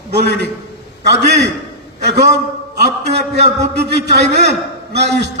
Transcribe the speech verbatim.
বলিনি। কাজী এখন আপনি পেয়ার পদ্ধতি চাইবেন না